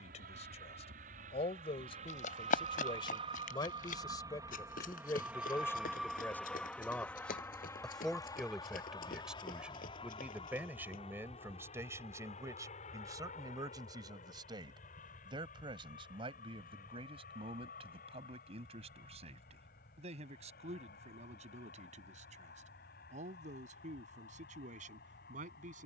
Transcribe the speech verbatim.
into his chest. All those who, from situation, might be suspected of too great devotion to the President in office. A fourth ill effect of the exclusion would be the banishing men from stations in which, in certain emergencies of the state, their presence might be of the greatest moment to the public interest or safety. They have excluded from eligibility to this trust all those who, from situation, might be